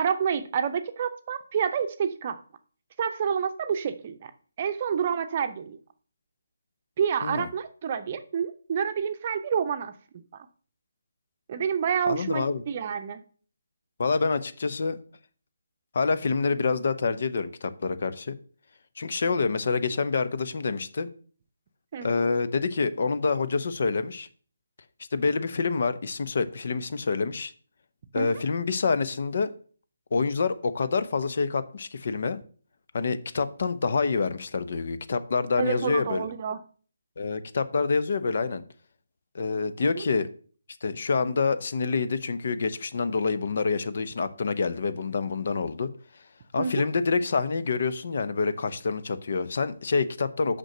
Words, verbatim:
Arapnoid aradaki katman, piyada içteki katman. Kitap sıralaması da bu şekilde. En son Duramater geliyor. Pia, Arapnoid, Dura diye. Hı? Nörobilimsel bir roman aslında. Ve benim bayağı hoşuma Anladım gitti abi. yani. Valla ben açıkçası hala filmleri biraz daha tercih ediyorum kitaplara karşı. Çünkü şey oluyor, mesela geçen bir arkadaşım demişti. Hı. Ee, dedi ki onun da hocası söylemiş. İşte belli bir film var, isim söyle, film ismi söylemiş. Hı Ee, hı. filmin bir sahnesinde oyuncular o kadar fazla şey katmış ki filme. Hani kitaptan daha iyi vermişler duyguyu. Kitaplarda hani Evet, yazıyor o ya da böyle. oluyor. Ee, kitaplarda yazıyor böyle aynen. Ee, Hı Diyor hı. ki işte şu anda sinirliydi çünkü geçmişinden dolayı bunları yaşadığı için aklına geldi ve bundan bundan oldu. Hı Ama hı. filmde direkt sahneyi görüyorsun, yani böyle kaşlarını çatıyor. Sen şey kitaptan oku